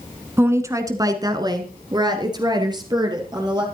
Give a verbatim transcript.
Pony tried to bite that way, where it's rider spurred it on the left.